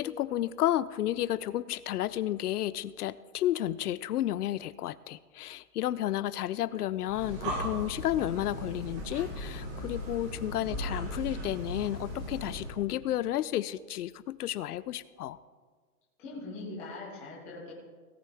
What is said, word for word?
듣고 보니까 분위기가 조금씩 달라지는 게 진짜 팀 전체에 좋은 영향이 될 것 같아. 이런 변화가 자리 잡으려면 보통 시간이 얼마나 걸리는지, 그리고 중간에 잘 안 풀릴 때는 어떻게 다시 동기부여를 할 수 있을지 그것도 좀 알고 싶어. 팀 분위기가 자연스럽게